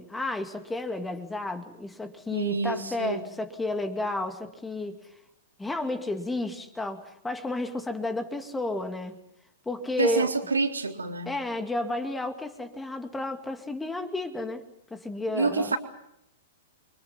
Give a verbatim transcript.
Ah, isso aqui é legalizado? Isso aqui está certo? Isso aqui é legal? Isso aqui realmente existe? Tal. Eu acho que é uma responsabilidade da pessoa, né? Porque ter senso crítico, né? É, de avaliar o que é certo e errado para seguir a vida, né? Para seguir a...